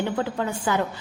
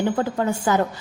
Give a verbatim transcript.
వెనుపటి పడుస్తారు.